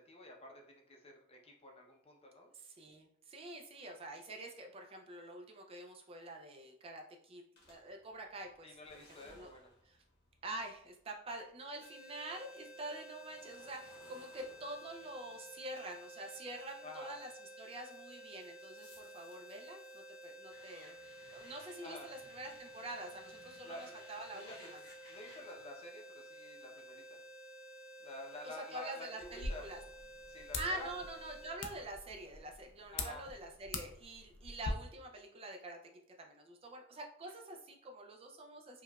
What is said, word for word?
y aparte tienen que ser equipo en algún punto, ¿no? Sí, sí, sí, o sea, hay series que, por ejemplo, lo último que vimos fue la de Karate Kid, de Cobra Kai, pues. Y no la he visto, de eso, bueno. Ay, está padre. No, al final está de no manches, o sea, como que todo lo cierran, o sea, cierran ah. todas las historias muy bien, entonces, por favor, vela, no te... No, te, no sé si viste ah. las primeras temporadas, a nosotros solo la, nos faltaba la última. No he visto la, la serie, pero sí la primerita. La, la, o sea, tú hablas la, de la las películas. Sí, la ah, no, no, no, yo hablo de la serie, de la serie, yo, ah. yo hablo de la serie, y, y la última película de Karate Kid que también nos gustó, bueno, o sea, cosas así, como los dos somos así